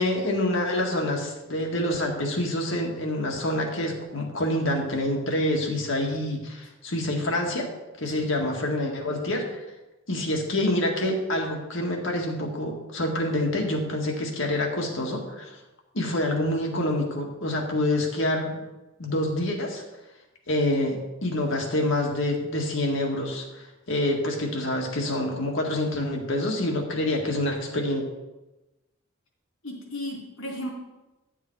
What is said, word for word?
en una de las zonas de, de los Alpes suizos, en, en una zona que es colindante entre Suiza y, Suiza y Francia, que se llama Fresnay-Valtier, y sí esquié. Y mira que algo que me parece un poco sorprendente, yo pensé que esquiar era costoso, y fue algo muy económico. O sea, pude esquiar dos días eh, y no gasté más de, de cien euros, eh, pues que tú sabes que son como cuatrocientos mil pesos, y uno creería que es una experiencia. Y, y por ejemplo,